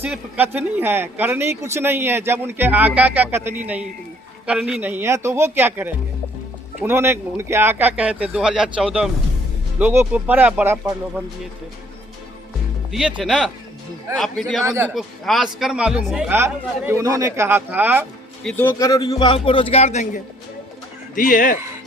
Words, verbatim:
सिर्फ कथनी है, करनी कुछ नहीं है। जब उनके आका का कथनी नहीं करनी नहीं है तो वो क्या करेंगे? उन्होंने उनके आका कहे थे दो हज़ार चौदह में लोगों को बड़ा बड़ा प्रलोभन दिए थे दिए थे ना। आप मीडिया बंधु को खासकर मालूम होगा कि उन्होंने कहा था कि दो करोड़ युवाओं को रोजगार देंगे, दिए।